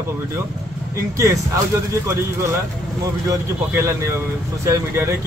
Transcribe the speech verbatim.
video in case आउ जदि करी गला मो वीडियो की पकेला सोशल मीडिया रे